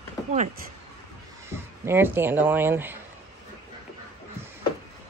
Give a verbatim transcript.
What? There's Dandelion.